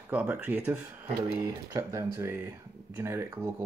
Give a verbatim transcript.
got a bit creative. Had a wee clip down to a generic local